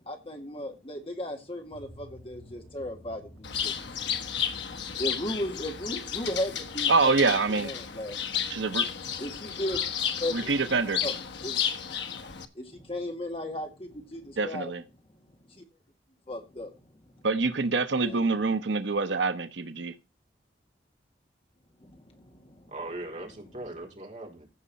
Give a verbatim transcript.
I think they, they got certain motherfuckers that's just terrified to do shit. If Rue was, if Rue, Rue had to be... Oh, yeah, I mean... She's a re did, repeat offender. If, if she came in like how people Jesus definitely. She fucked up. But you can definitely boom the room from the goo as an admin, Keep It G. Oh, yeah, that's a fact. That's what happened.